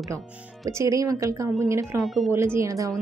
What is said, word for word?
കേട്ടോ. അപ്പോൾ ചെറിയ മക്കൾക്കാകുമ്പോൾ ഇങ്ങനെ ഫ്രോക്ക് പോലെ ചെയ്യണതാവും